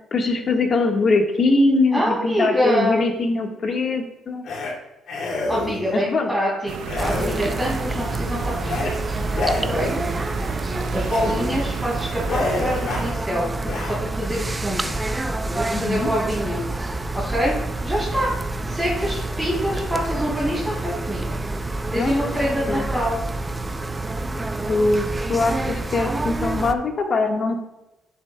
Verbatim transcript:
Depois tens que fazer aquelas buraquinhas ah, e pintar aquele bonitinho preto. Oh, amiga, bem prático. As tantas não precisam estar as bolinhas fazes escapar atrás do pincel. Só para fazer o fundo. Vais fazer a bolinha. Ok? Já está. Secas, pintas, passas um paninho, está feito comigo. Tens uma prenda de Natal. Tu achas que é a função básica? Pá, não.